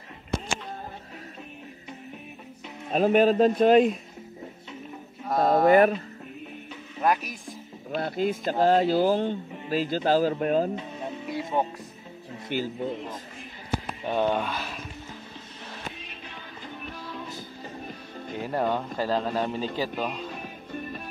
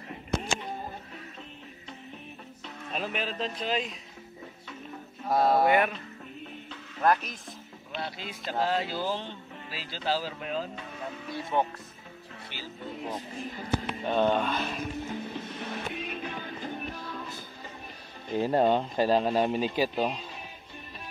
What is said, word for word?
Ano meron doon, Choy? Tower? Uh, Rockies. Rockies, tsaka Rockies. Yung radio tower ba yun? Pillbox. Pillbox. Uh, Ayun na, oh. Kailangan namin ni Ket, oh.